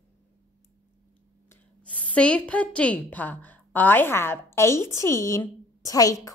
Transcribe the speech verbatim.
Super duper. I have eighteen takeaways.